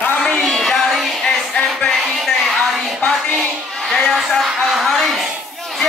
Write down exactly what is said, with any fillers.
Kami dari S M P I T Adipati Yayasan Al Haris